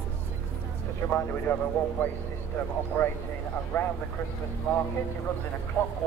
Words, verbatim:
Just a reminder, we do have a one-way system operating around the Christmas market. It runs in a clockwise